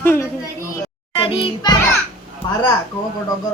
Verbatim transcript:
Para, ¿cómo con